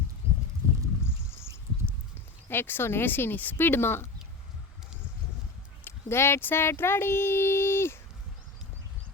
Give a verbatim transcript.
એકસો ને એંસીની સ્પીડમાં. Gate set ready.